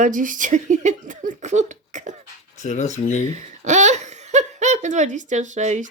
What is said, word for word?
dwadzieścia jeden, kurka. Coraz mniej. dwadzieścia sześć.